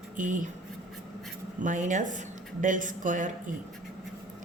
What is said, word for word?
E minus del square E.